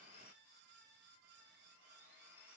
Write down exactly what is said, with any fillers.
(no speech)